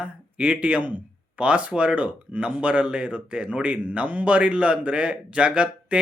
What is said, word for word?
A T M password ನಂಬರಲ್ಲೇ ಇರುತ್ತೆ ನೋಡಿ. Number ಇಲ್ಲ ಅಂದರೆ ಜಗತ್ತೇ